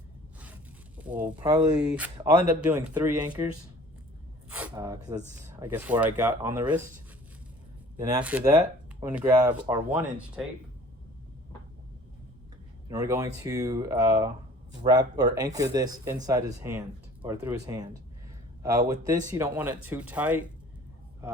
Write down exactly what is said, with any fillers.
we'll probably, I'll end up doing three anchors because uh, that's, I guess, where I got on the wrist. Then after that, I'm going to grab our one inch tape, and we're going to uh, wrap or anchor this inside his hand or through his hand. Uh, with this, you don't want it too tight.